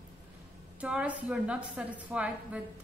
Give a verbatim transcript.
Taurus, you're not satisfied with